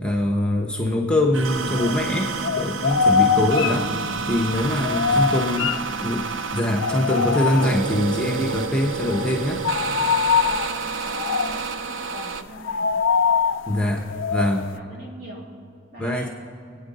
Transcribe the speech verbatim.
ờ, xuống nấu cơm cho bố mẹ ấy, cũng chuẩn bị tối rồi đó. Thì nếu mà trong tuần dạ, trong tuần có thời gian rảnh thì chị em đi cà phê trao đổi thêm nhé. Dạ, vâng. Bye.